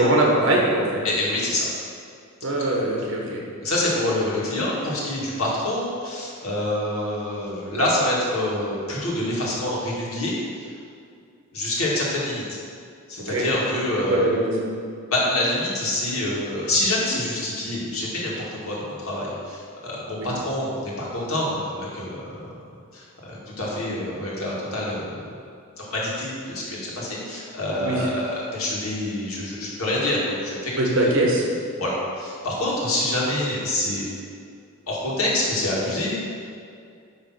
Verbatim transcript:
On l'a pareil. Et, et oui, c'est ça. Euh, ok, ok. Ça, c'est pour le, le client. Pour ce qui est du patron, euh, là, ça va être euh, plutôt de l'effacement régulier jusqu'à une certaine limite. C'est-à-dire que euh, bah, la limite, c'est euh, si jamais c'est justifié, j'ai fait n'importe quoi dans mon travail, euh, mon patron n'est pas content avec euh, euh, tout à fait euh, avec la totale normalité de ce qui vient de se passer, euh, oui. ben je ne je, je, je peux rien dire. Je fais que de la caisse. Voilà. Par contre, si jamais c'est hors contexte, que c'est abusé,